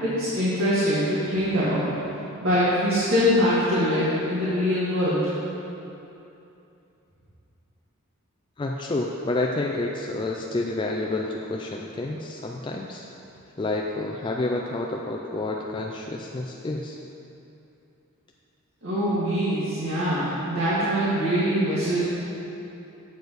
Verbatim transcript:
It's interesting to think about, but we still have to live in the real world. Uh, true, but I think it's uh, still valuable to question things sometimes. Like, uh, have you ever thought about what consciousness is? Oh, geez, yeah, that one really messes